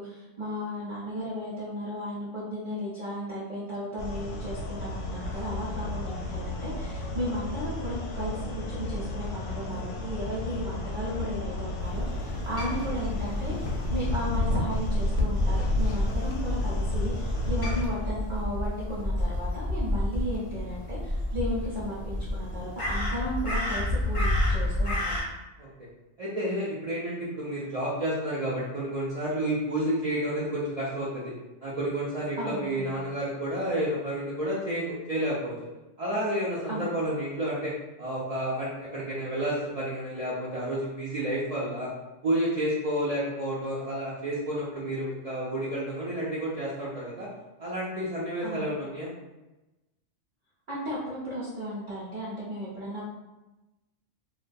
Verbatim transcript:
మా నాన్నగారు ఎవరైతే ఉన్నారో ఆయన పొద్దున్నే లేచి ఆయనదయిపోయిన తర్వాత మేము చేసుకుంటామన్నారు కదా! అలా కాకుండా ఏంటనంటే మేమందరం కూడా కలిసి కూర్చొని చేసుకునే పండుగ కాబట్టి ఏవైతే ఈ వంటకాలు కూడా ఏవైతే ఉన్నాయో ఆయన కూడా ఏంటంటే మీ ఆహ్, సహాయం చేస్తూ ఉంటారు. మేమందరం కూడా కలిసి ఇవన్నీ వంట ఆహ్, వండుకున్న తర్వాత మేము మళ్ళీ ఏంటి అనంటే దేవునికి సమర్పించుకున్న తర్వాత అందరం కూడా కలిసి పూజ చేస్తూ ఉంటాం. ఓకే. అయితే ఇప్పుడేంటంటే, ఇప్పుడు మీరు జాబ్ చేస్తున్నారు గాబట్టి కొన్ని కొన్ని సార్లు ఈ పూజలు చేయడం అనేది కొంచెం కష్టమవుతది. ఆహ్, కొన్ని కొన్ని సార్లు ఇంట్లో మీ అవును. నాన్నగారికి కూడా ఏదో పనుండి కూడా చేయకు చేయలేకపోవచ్చు. అలాగే ఏమన్నా అవును. సందర్భాల్లో మీ ఇంట్లో అంటే ఆహ్, ఒక అన్ ఎక్కడికైనా వెళ్ళాల్సిన పని గాని, లేపోతే ఆ రోజు బిజీ లైఫ్ వల్ల పూజ చేసుకోలేకపోవటం, అలా చేసుకోనప్పుడు మీరు ఇంకా గుడికెళ్ళడం గాని ఇలాంటివి కూడా చేస్తా ఉంటారు గదా! అలాంటి అవును. సన్నివేశాలేమన్నా ఉన్నాయా? అంటే అప్పుడప్పుడు వస్తూ ఉంటాయండి. అంటే మేమెప్పుడన్నా